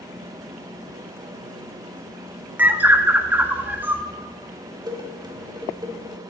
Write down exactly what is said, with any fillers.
(no speech)